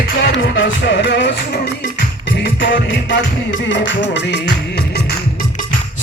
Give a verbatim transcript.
করুণ সরস্বতী পরি মাতিবি পড়ি